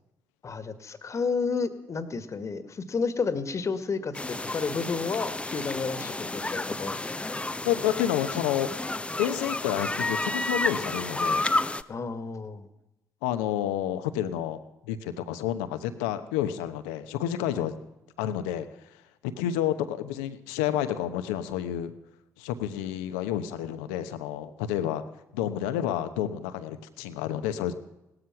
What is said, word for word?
あ、じゃあ使う、なんていうんですかね、普通の人が日常生活でかかる部分は キューダブリューエル ってことですか？っていうのも、その、遠征行ったら結構食事の料理されるので、あの、ホテルのビュッフェとかそういうのが絶対用意してあるので、食事会場はあるので、で、球場とか、別に試合前とかはもちろんそういう食事が用意されるので、その、例えばドームであれば、ドームの中にあるキッチンがあるので、それ